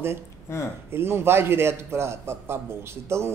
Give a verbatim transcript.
né? Ah. Ele não vai direto para a bolsa. Então,